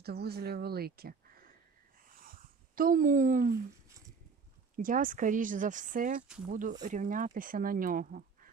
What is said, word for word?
вузлі великі. Тому я, скоріш за все, буду рівнятися на нього.